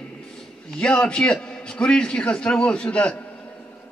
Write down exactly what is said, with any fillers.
Я вообще с Курильских островов сюда